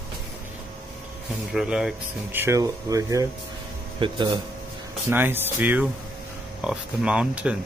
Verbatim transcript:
and relax and chill over here with a nice view of the mountain.